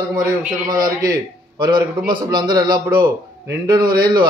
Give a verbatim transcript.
మరియు శర్మ గారికి వారి వారి కుటుంబ సభ్యులందరూ ఎల్లప్పుడూ నిండు నూరేళ్లు